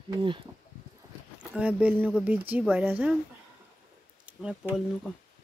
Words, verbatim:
बेल्नुको busy भइरहेछ पोल्नुको